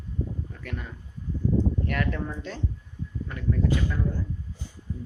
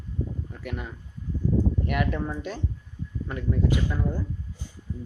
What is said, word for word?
ఓకేనా. యాటమ్ అంటే మనకి మీకు చెప్పాను కదా